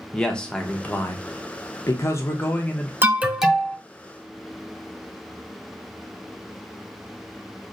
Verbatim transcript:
Yes, I replied, because we're going in the...